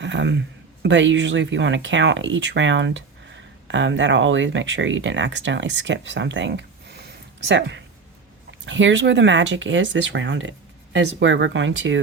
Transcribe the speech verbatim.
Um, but usually if you want to count each round, um, that'll always make sure you didn't accidentally skip something. So here's where the magic is. This round is where we're going to